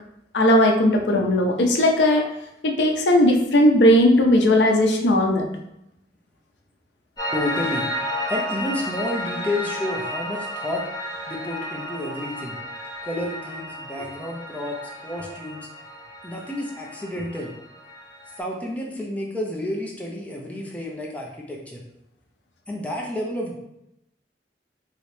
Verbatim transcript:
Ala Vaikuntapuramlo. It's like a it takes a different brain to visualization all that. Totally. And even small details show how much thought they put into everything. Color themes, background props, costumes, nothing is accidental. South Indian filmmakers really study every frame like architecture. And that level of